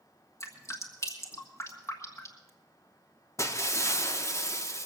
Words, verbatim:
(no speech)